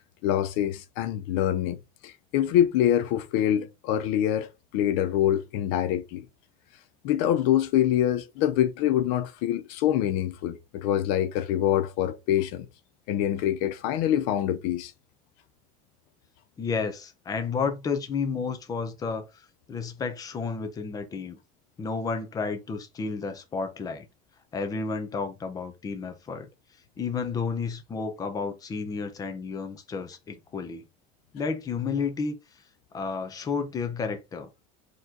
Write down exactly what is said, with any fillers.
losses, and learning. Every player who failed earlier played a role indirectly. Without those failures, the victory would not feel so meaningful. It was like a reward for patience. Indian cricket finally found a peace. Yes, and what touched me most was the respect shown within the team. No one tried to steal the spotlight. Everyone talked about team effort. Even Dhoni spoke about seniors and youngsters equally. That humility uh, showed their character.